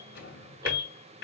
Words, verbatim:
(no speech)